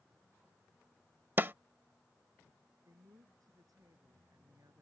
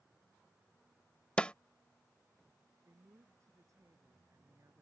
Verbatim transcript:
They moved to the table and the other